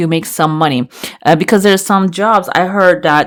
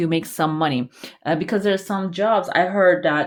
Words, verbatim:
you make some money uh, because there's some jobs I heard that